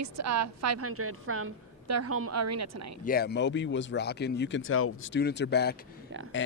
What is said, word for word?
Uh, five hundred from their home arena tonight. Yeah, Moby was rocking. You can tell the students are back. Yeah.